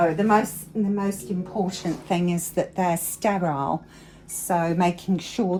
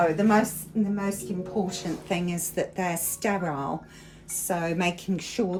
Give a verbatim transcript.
Oh, the most, the most important thing is that they're sterile. So making sure